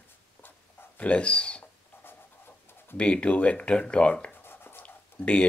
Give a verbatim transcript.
plus b two vector dot dl